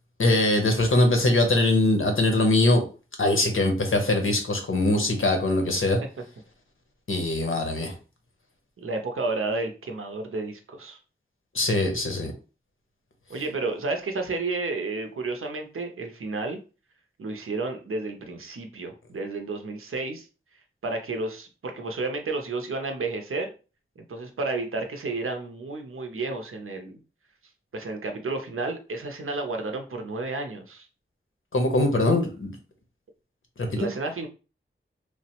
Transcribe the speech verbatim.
Eh, después cuando empecé yo a tener, a tener lo mío, ahí sí que empecé a hacer discos con música, con lo que sea. Y madre mía. La época dorada del quemador de discos. Sí, sí, sí. Oye, pero ¿sabes que esa serie, eh, curiosamente, el final lo hicieron desde el principio, desde el dos mil seis, para que los, porque pues obviamente los hijos iban a envejecer, entonces para evitar que se vieran muy, muy viejos en el, pues en el capítulo final, esa escena la guardaron por nueve años. ¿Cómo, cómo, perdón? La ¿Repite? escena final